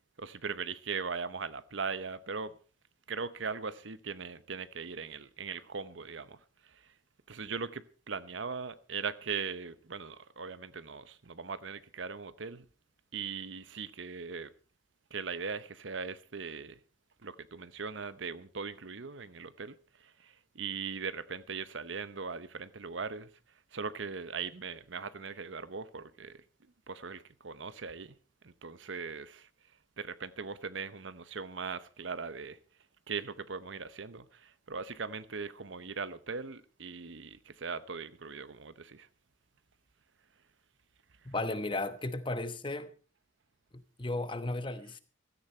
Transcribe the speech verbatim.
O si preferís que vayamos a la playa, pero creo que algo así tiene, tiene que ir en el, en el combo, digamos. Entonces yo lo que planeaba era que, bueno, obviamente nos, nos vamos a tener que quedar en un hotel y sí que, que la idea es que sea este, lo que tú mencionas, de un todo incluido en el hotel y de repente ir saliendo a diferentes lugares. Solo que ahí me, me vas a tener que ayudar vos porque vos sos el que conoce ahí. Entonces, de repente vos tenés una noción más clara de qué es lo que podemos ir haciendo. Pero básicamente es como ir al hotel y que sea todo incluido, como vos decís. Vale, mira, ¿qué te parece? Yo alguna vez realicé